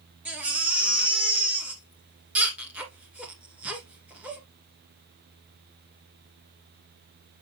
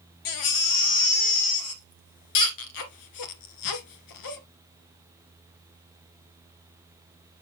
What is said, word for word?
(no speech)